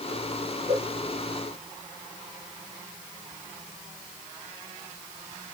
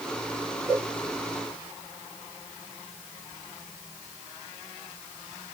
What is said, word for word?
(no speech)